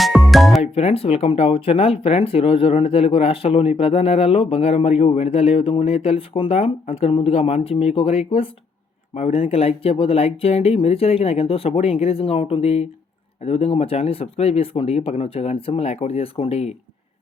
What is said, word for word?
Hi friends, welcome to our channel. Friends, ఈరోజు రెండు తెలుగు రాష్ట్రాల్లోని ప్రధాన నగరాల్లో బంగారం మరియు వెండి ధరలు ఏ విధంగా ఉన్నాయో తెలుసుకుందాం. అందుకని ముందుగా మా నుంచి మీకు ఒక రిక్వెస్ట్, మా వీడియోకి లైక్ చేయకపోతే లైక్ చేయండి. మీరు చేయడానికి నాకు ఎంతో సపోర్ట్ ఎంకరేజింగ్గా ఉంటుంది. అదేవిధంగా మా ఛానల్ని సబ్స్క్రైబ్ చేసుకోండి. పక్కన వచ్చే గంట సింబల్ యాక్టివేట్ చేసుకోండి.